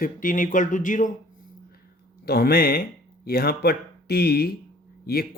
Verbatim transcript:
Fifteen equal to zero. तो हमें यहाँ पर टी ये